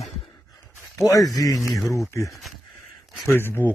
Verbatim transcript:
в поезійній групі в Фейсбук.